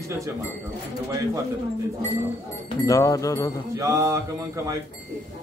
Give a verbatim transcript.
Ce mai, că mai e foarte tăi. Da, da, da, da. Ia că mâncă mai